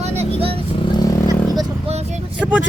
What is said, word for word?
이거는 이거는 스포츠 이거 저거는 스포츠